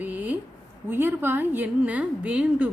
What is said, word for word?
உயர்வாய் என்ன வேண்டும்?